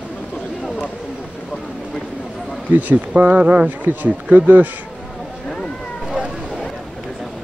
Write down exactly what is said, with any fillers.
Kicsit párás, kicsit ködös.